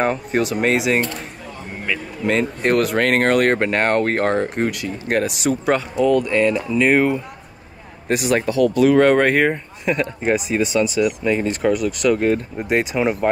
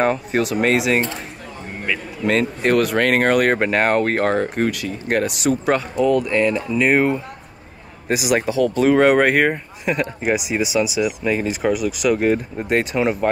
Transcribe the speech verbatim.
Now feels amazing. Mint. Mint. It was raining earlier, but now we are Gucci. We got a Supra, old and new. This is like the whole blue row right here. You guys see the sunset, making these cars look so good. The Daytona vibe.